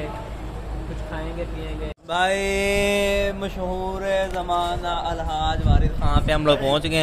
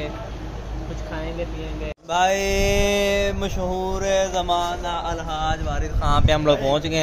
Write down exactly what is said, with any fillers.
कुछ खाएंगे पिएंगे। भाई मशहूर ज़माना अलहाज वारिद खां पे हम लोग पहुंच गए।